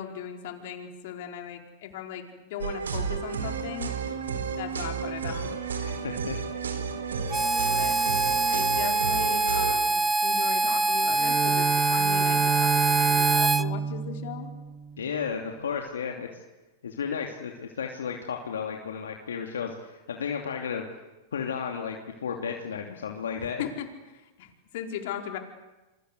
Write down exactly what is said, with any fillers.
doing something, so then I like, if I'm like, don't want to focus on something, that's when I put it on. But I definitely um, enjoy talking about this because it's funny and I can talk to someone who also watches the show. Yeah, of course, yeah. It's it's really nice. It's, it's nice to like talk about like one of my favorite shows. I think I'm probably gonna put it on like before bed tonight or something like that. Since you talked about